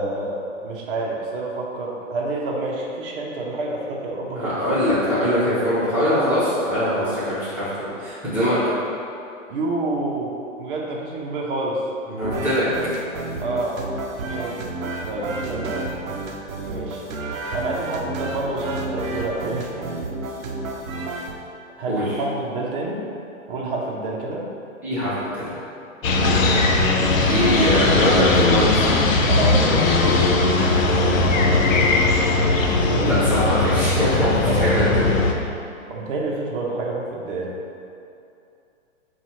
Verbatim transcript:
مش عارف، بس انا بفكر هل هي، طب ماشي مفيش هنت ولا حاجه، افريقيا اوروبا كده كده. هقول لك هقول لك هي في اوروبا، هقولها خلاص هقولها خلاص، شكلك مش هتعرف تقول. الدنمارك. يو بجد مفيش اللي في بالي خالص. انا قلت لك. اه جامد. طيب استنى. ماشي. انا عايز اعرف ده برضه وصلت كده أوي. هل قول. في حرف الدال تاني؟ قول حرف الدال كده. في حرف الدال. في دولة الدنمارك. اه. لا صعب مش حاجة. متهيألي مفيش برضه حاجة في الدال.